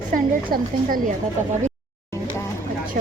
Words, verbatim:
Six hundred something का लिया था तवा भी का। अच्छा